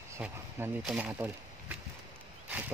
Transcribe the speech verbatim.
So nandito mga tol.